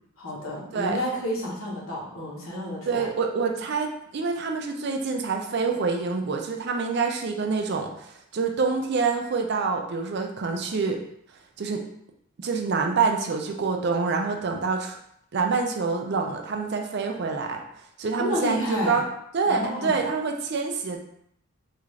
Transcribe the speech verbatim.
好的，你应对。该可以想象得到，嗯，想象得出对，来。我我猜，因为他们是最近才飞回英国，就是他们应该是一个那种，就是冬天会到，比如说可能去，就是就是南半球去过冬，然后等到春南半球冷了，他们再飞回来，所以他们这么厉现在就是刚，害，对对，哦。他们会迁徙